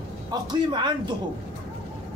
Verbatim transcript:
أقيم عندهم